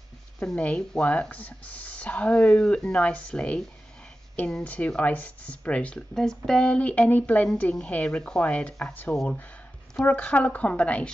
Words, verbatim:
for me works so nicely into iced spruce. There's barely any blending here required at all. For a colour combination